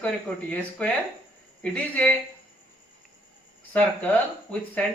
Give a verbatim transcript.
square equal to a square. It is a circle with center